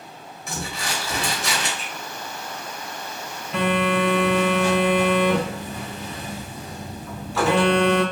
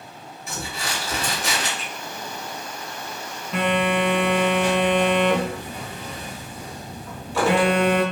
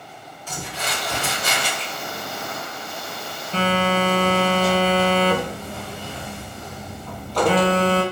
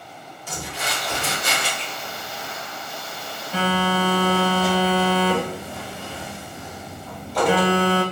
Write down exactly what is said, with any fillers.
(no speech)